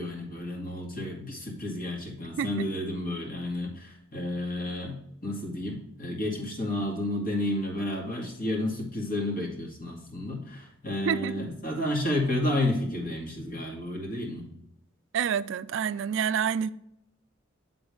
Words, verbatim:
hani böyle ne olacak bir sürpriz gerçekten. Sen de dedim böyle hani eee, nasıl diyeyim Eee, geçmişten aldığın o deneyimle beraber işte yarın sürprizlerini bekliyorsun aslında. Eee, zaten aşağı yukarı da aynı fikirdeymişiz galiba öyle değil mi? Evet evet aynen yani aynı